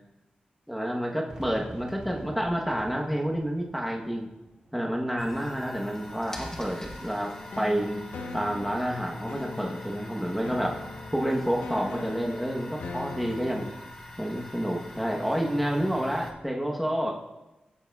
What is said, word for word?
แต่ว่ามันก็เปิดมันก็จะมันก็อมตะนะเพลงพวกนี้มันไม่ตายจริงขนาดมันนานมากนะแต่มันพอเขาเปิดเราไปตามร้านอาหารเขาก็จะเปิดใช่ไหมเขาเหมือนไม่ก็แบบพวกเล่นโฟล์คซองก็จะเล่นเออก็เพราะดีก็ยังยังสนุกใช่อ๋ออีกแนวนึกออกแล้วเสกโลโซ